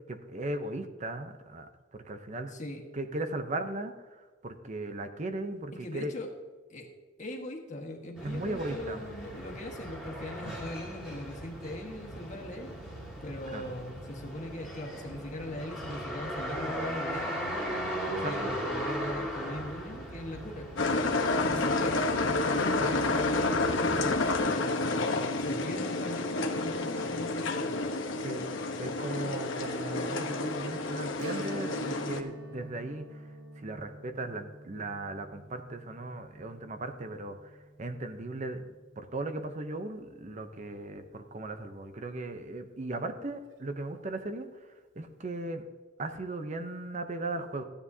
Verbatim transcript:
que es egoísta, porque al final sí. que, quiere salvarla porque la quiere, porque es que quiere... de hecho es, es egoísta, es, es, es muy egoísta lo que hace, porque al final no está hablando de lo que siente él y salvarla a él, pero claro. se supone que, que sacrificar a la él y sacrificar a salvarla a él, o sea, que es la cura. Desde ahí, si la respetas, la, la, la compartes o no, es un tema aparte, pero es entendible por todo lo que pasó Joel, lo que, por cómo la salvó. Y creo que, y aparte, lo que me gusta de la serie es que ha sido bien apegada al juego.